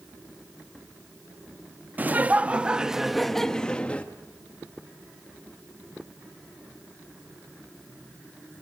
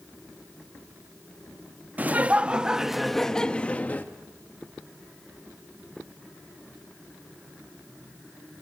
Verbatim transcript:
(no speech)